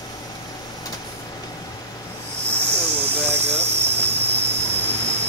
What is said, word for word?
We'll back up.